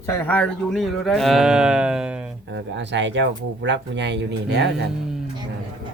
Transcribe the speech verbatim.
ใช่หายอยู่นี่เลยได้เออเออก็อาศัยเจ้าผู้รักผู้ใหญ่อยู่นี่แล้วกัน